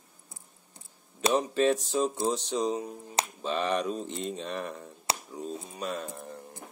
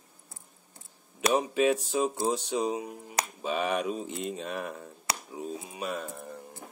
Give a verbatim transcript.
Dompet so kosong, baru ingat rumah.